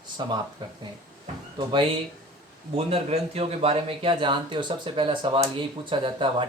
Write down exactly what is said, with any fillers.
समाप्त करते हैं। तो भाई बूनर ग्रंथियों के बारे में क्या जानते हो? सबसे पहला सवाल यही पूछा जाता है, व्हाट